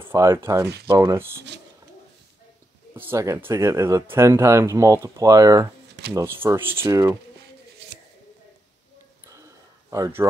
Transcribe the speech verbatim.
five times bonus. The second ticket is a ten times multiplier. And those first two are drawn.